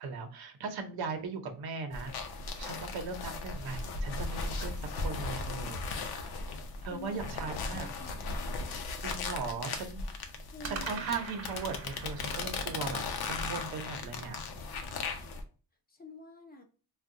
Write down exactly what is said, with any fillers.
กันแล้ว ถ้าฉันย้ายไปอยู่กับแม่นะ ฉันต้องไปเริ่มนับหนึ่งใหม่ ฉันจะไม่มีเพื่อนสักคนเลยเธอ เธอว่าอย่างฉันน่ะ จริงเหรอ ฉัน ฉันค่อนข้าง introvert ไงเธอ ฉันก็เลยกลัว กังวลไปหมดเลยเนี่ย ฉันว่านะ